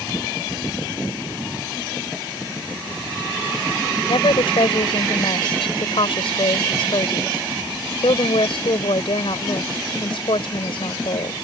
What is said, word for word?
Never the treasures into nest, the cautious way, exposing. Building where schoolboy dare not look, when sportsman is not bold.